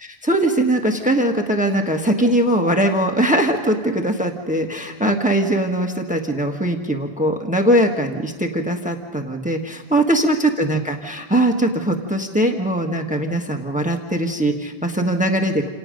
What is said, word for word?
そうですね、なんか司会者の方がなんか先にもう笑いも取ってくださって、ま、会場の人たちの雰囲気もこう和やかにしてくださったので、ま、私もちょっとなんか、ああ、ちょっとほっとして、もうなんか皆さんも笑ってるし、ま、その流れで